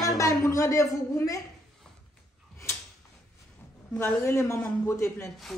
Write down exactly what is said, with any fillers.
Bah, mon rendez-vous gourmet. Je vais aller maman me porter plainte pour